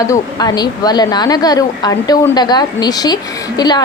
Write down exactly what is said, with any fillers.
అని వాళ్ళ నాన్నగారు అంటూ ఉండగా నిషి ఇలా